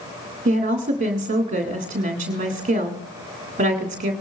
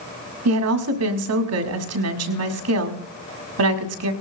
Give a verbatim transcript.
He had also been so good as to mention my skill, but I could scarcely